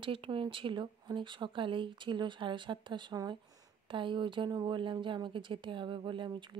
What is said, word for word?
Treatment ছিল অনেক সকালেই ছিল, সাড়ে সাতটার সময়। তাই ওই জন্য বললাম যে আমাকে যেতে হবে বলে আমি চলে